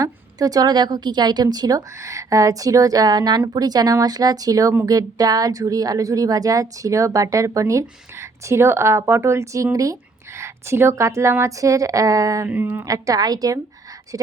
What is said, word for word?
তো চলো দেখো কী কী আইটেম ছিল। ছিল নানপুরি চানা মশলা, ছিল মুগের ডাল, ঝুরি আলু ঝুরি ভাজা, ছিল বাটার পনির, ছিল পটল চিংড়ি, ছিল কাতলা মাছের একটা আইটেম, সেটা